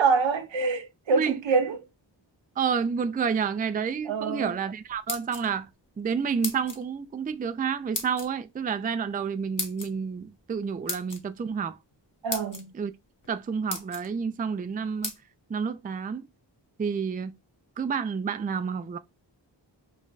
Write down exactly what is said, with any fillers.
Trời ơi, thiếu chính Ui, kiến. ờ buồn cười nhở, ngày đấy không hiểu Ờ, là thế nào luôn, xong là đến mình xong cũng cũng thích đứa khác về sau ấy, tức là giai đoạn đầu thì mình mình tự nhủ là mình tập trung học, ờ, ừ, tập trung học đấy, nhưng xong đến năm năm lớp tám thì cứ bạn bạn nào mà học giỏi